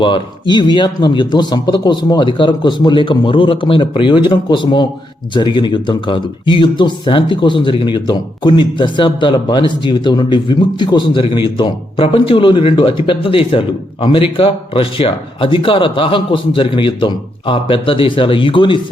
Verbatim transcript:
War. ఈ Vietnam యుద్ధం సంపద కోసమో అధికారం కోసమో లేక మరో రకమైన ప్రయోజనం కోసమో జరిగిన యుద్ధం కాదు. ఈ యుద్ధం శాంతి కోసం జరిగిన యుద్ధం. కొన్ని దశాబ్దాల బానిస జీవితం నుండి విముక్తి కోసం జరిగిన యుద్ధం. ప్రపంచంలోని రెండు అతిపెద్ద దేశాలు అమెరికా, రష్యా అధికార దాహం కోసం జరిగిన యుద్ధం. ఆ పెద్ద దేశాల ఈగోని